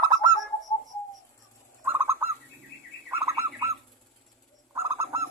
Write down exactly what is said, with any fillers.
(no speech)